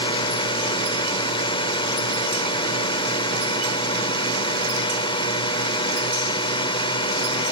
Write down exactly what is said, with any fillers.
(no speech)